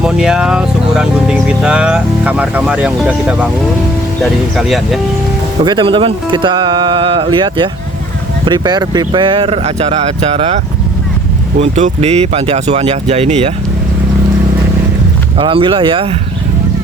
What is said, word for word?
Seremonial syukuran gunting pita kamar-kamar yang udah kita bangun dari kalian ya. Oke teman-teman, kita lihat ya, prepare prepare acara-acara untuk di Panti Asuhan Yahja ini ya. Alhamdulillah ya,